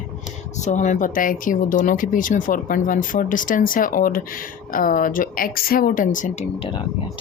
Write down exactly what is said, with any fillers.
सो so, हमें पता है कि वो दोनों के बीच में four point one four distance है और uh, जो x है वो टेन सेंटीमीटर आ गया।